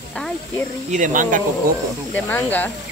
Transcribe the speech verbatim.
Ay, qué rico. Y de manga con coco. De manga.